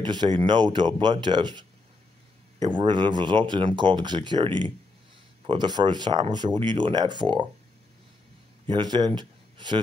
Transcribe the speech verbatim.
to say no to a blood test, it would have resulted in him calling security for the first time. I said, what are you doing that for? You understand?